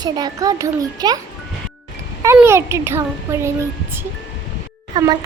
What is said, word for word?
দেখো ঢঙিটা, আমি একটু ঢং করে নিচ্ছি। আমাকে